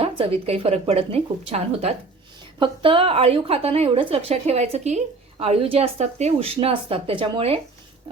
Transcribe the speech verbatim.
चवीत काही फरक पडत नाही, खूप छान होतात. फक्त आळीव खाताना एवढंच लक्षात ठेवायचं की आळीव जे असतात ते उष्ण असतात, त्याच्यामुळे